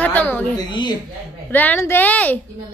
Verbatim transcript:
खत्म हो गई रहने दे।